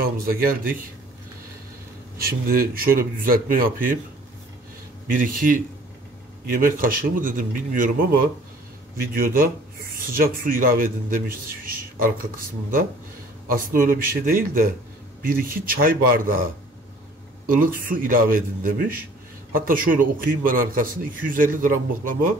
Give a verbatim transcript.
Ocağımıza geldik. Şimdi şöyle bir düzeltme yapayım. bir iki yemek kaşığı mı dedim bilmiyorum ama videoda sıcak su ilave edin demiş arka kısmında. Aslında öyle bir şey değil de bir iki çay bardağı ılık su ilave edin demiş. Hatta şöyle okuyayım ben arkasını. iki yüz elli gram mıhlama,